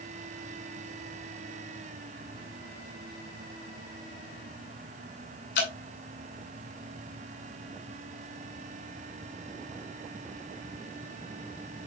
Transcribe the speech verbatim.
(no speech)